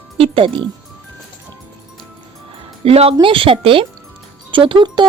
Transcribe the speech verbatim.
ইত্যাদি। লগ্নের সাথে চতুর্থ